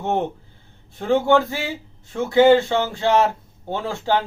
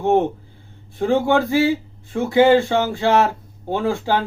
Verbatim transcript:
শুরু করছি সুখের সংসার অনুষ্ঠান।